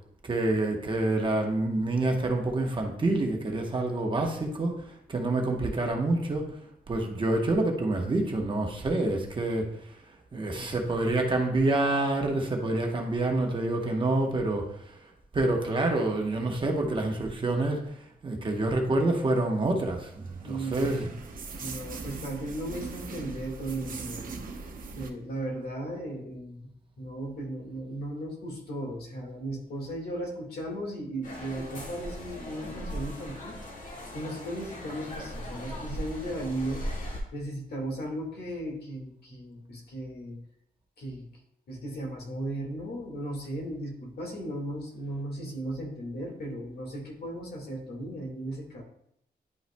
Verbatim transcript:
que, que la niña esta era un poco infantil y que querías algo básico, que no me complicara mucho, pues yo he hecho lo que tú me has dicho, no sé, es que eh, se podría cambiar, se podría cambiar, no te digo que no, pero, pero claro, yo no sé, porque las instrucciones eh, que yo recuerdo fueron otras, entonces... No, también no me hizo entender, pues, eh, la verdad, eh, no, pues no, no, no nos gustó, o sea, mi esposa y yo la escuchamos y, y de verdad parece una canción infantil. Y nosotros necesitamos, pues, somos cristianos de la niña, necesitamos algo que, que, que, pues, que, que, pues, que sea más moderno, no sé, disculpa si no nos, no nos hicimos entender, pero no sé qué podemos hacer, Tony, ahí en ese caso.